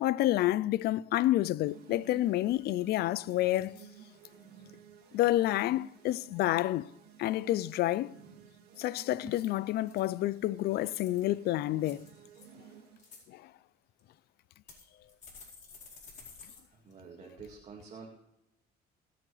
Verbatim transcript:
or the lands become unusable. Like there are many areas where the land is barren and it is dry, such that it is not even possible to grow a single plant there. Well, that is concern.